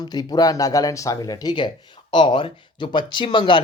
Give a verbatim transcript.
त्रिपुरा, नागालैंड शामिल है, ठीक है। और जो पश्चिम बंगाल